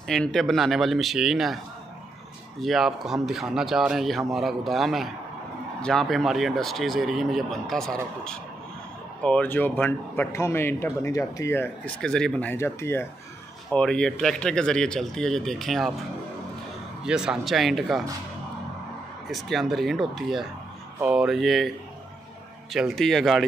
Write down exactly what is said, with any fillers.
ईंटें बनाने वाली मशीन है। ये आपको हम दिखाना चाह रहे हैं। ये हमारा गोदाम है जहाँ पे हमारी इंडस्ट्रीज़ एरिया में ये बनता सारा कुछ, और जो भं भट्ठों में ईंटें बनी जाती है इसके ज़रिए बनाई जाती है, और ये ट्रैक्टर के ज़रिए चलती है। ये देखें आप, ये सांचा ईंट का, इसके अंदर ईंट होती है और ये चलती है गाड़ी।